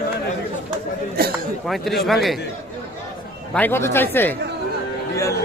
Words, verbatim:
পঁয়ত্রিশ ভাঙে ভাই কত চাইছে?